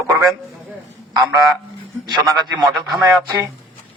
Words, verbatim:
করবেন। আমরা সোনাগাজী মডেল থানায় আছি।